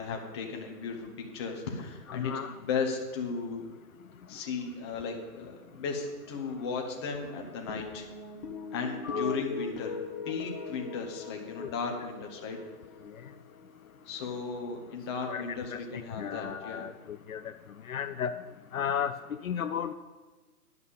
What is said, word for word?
have taken a beautiful pictures, and it's Mm-hmm. best to see uh, like uh, best to watch them at the night and during winter, peak winters, like you know dark winters, right? So in It's dark quite winters we can interesting have that, yeah. uh, to hear that from you. And uh, uh, speaking about